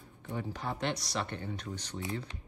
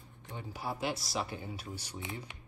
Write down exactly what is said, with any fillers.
Go ahead and pop that sucker into a sleeve.